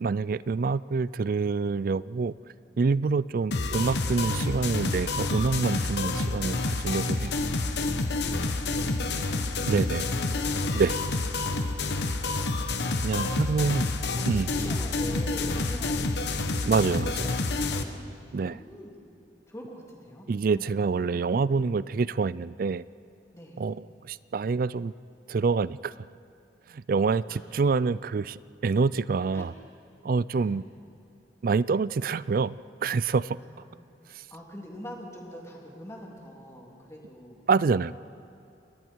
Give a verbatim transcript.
만약에 음악을 들으려고 일부러 좀 음악 듣는 시간을 내서 음악만 듣는 시간을 가지려고 해요. 네네. 네. 그냥 하루에 음. 맞아요, 맞아요. 네. 좋을 것 같은데요? 이게 제가 원래 영화 보는 걸 되게 좋아했는데 네. 어 시 나이가 좀 들어가니까 영화에 집중하는 그 히 에너지가 어 좀 많이 떨어지더라고요. 그래서 아 근데 음악은 좀 더 다르 음악은 더 그래도 빠르잖아요.